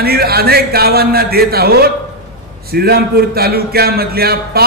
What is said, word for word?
आणि अनेक गावांना देत आहोत. श्रीरामपूर तालुक्यामधल्या